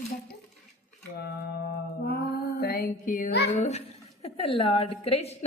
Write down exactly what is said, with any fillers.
Wow. Wow. Thank you, Lord Krishna.